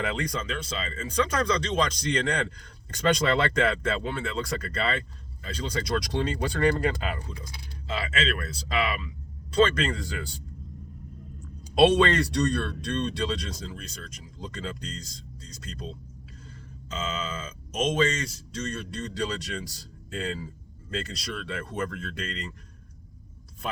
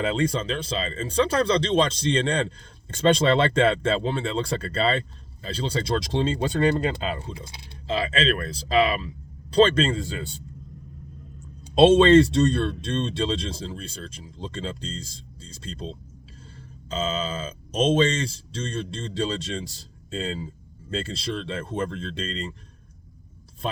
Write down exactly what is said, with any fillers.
at least on their side. And sometimes I do watch C N N, especially I like that that woman that looks like a guy. Uh, she looks like George Clooney. What's her name again? I don't know, who does. Uh, anyways, um, point being is this. Always do your due diligence and research and looking up these, these people. Uh, always do your due diligence in making sure that whoever you're dating